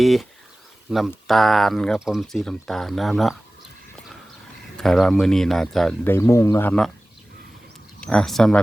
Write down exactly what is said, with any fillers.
น้ำตาลครับผมสีน้ำตาลนะครับเนาะคาดว่ามื้อนี้น่าจะได้มุ่งนะครับเนาะอ่ะสำหรับ